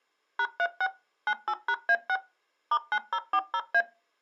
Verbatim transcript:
(no speech)